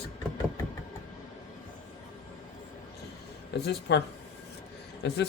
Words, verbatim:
Is this part? Is this